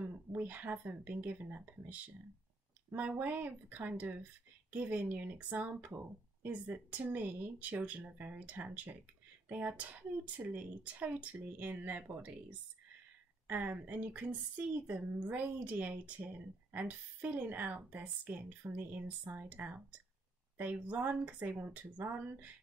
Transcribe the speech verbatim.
we haven't been given that permission. My way of kind of giving you an example is that, to me, children are very tantric. They are totally, totally in their bodies. Um, and you can see them radiating and filling out their skin from the inside out. They run because they want to run.